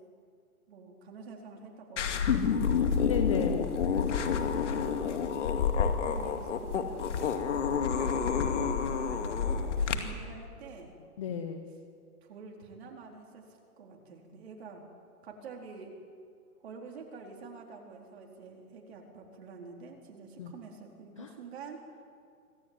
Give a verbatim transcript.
뭐 간호사 생활을 했다고. 네네. 할 때 네. 돌 대나만 했었을 것 같아요. 얘가 갑자기 얼굴 색깔 이상하다고 해서 이제 애기 아빠 불렀는데 진짜 시커맸어요. 그 순간